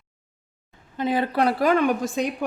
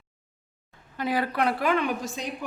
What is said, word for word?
அனைவருக்கும் வணக்கம். நம்ம இப்போ செய்ய